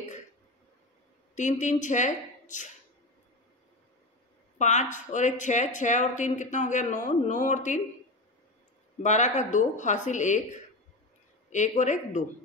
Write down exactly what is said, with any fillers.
तीन तीन छः, पाँच और एक छः, छः और तीन कितना हो गया नौ, नौ और तीन बारह का दो, हासिल एक, एक और एक दो।